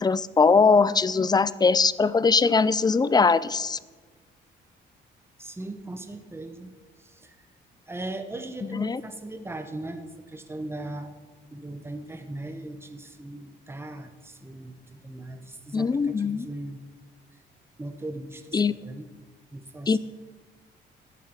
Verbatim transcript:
transportes, usar as testes para poder chegar nesses lugares. Sim, com certeza. É, hoje em dia tem muita facilidade, né? Essa questão da, do, da internet, sim, táxi e tudo mais, esses uhum. aplicativos motoristas. E, também, e